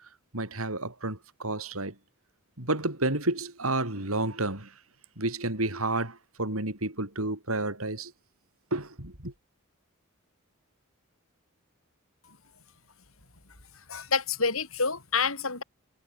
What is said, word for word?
might have upfront cost, right? But the benefits are long term, which can be hard for many people to prioritize. That's very true. And sometimes